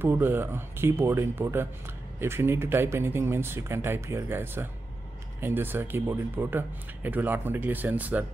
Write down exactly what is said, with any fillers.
put a keyboard input. Uh, if you need to type anything, means you can type here guys. Uh, in this uh, keyboard input, uh, it will automatically sense that